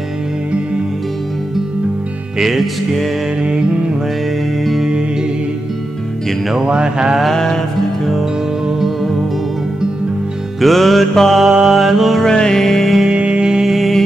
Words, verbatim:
It's getting late, you know I have to go. Goodbye, Lorraine.